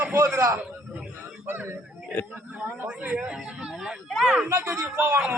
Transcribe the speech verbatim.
போதுடா என்ன கதி போவாங்க